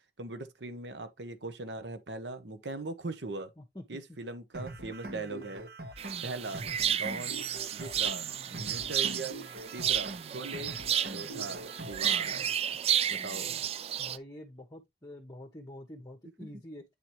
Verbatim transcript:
Computer screen में आपका ये क्वेश्चन आ रहा है पहला, मुकेम्बो खुश हुआ किस फिल्म का फेमस डायलॉग है? पहला डॉन, दूसरा मिस्टर इंडियन, तीसरा शोले, चौथा दीवार। बताओ। भाई ये बहुत बहुत ही बहुत ही बहुत ही इजी है।